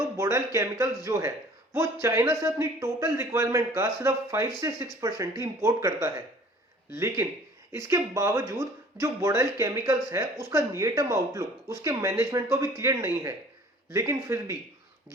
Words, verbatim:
बोडाइल chemicals जो है वो चाइना से अपनी टोटल रिक्वायरमेंट का सिर्फ फाइव से सिक्स परसेंट ही इंपोर्ट करता है, लेकिन इसके बावजूद जो बोडाइल केमिकल्स है उसका नियर टर्म आउटलुक, उसके मैनेजमेंट को भी क्लियर नहीं है, लेकिन फिर भी